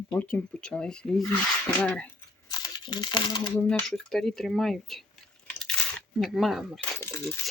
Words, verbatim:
потім почались різні сквери. Але саме головне, що старі тримають, як мамор, подивіться.